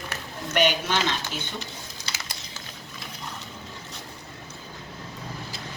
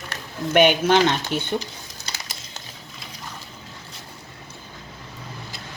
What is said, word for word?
બેગમાં નાખીશું.